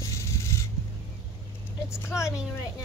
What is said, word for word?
It's climbing right now.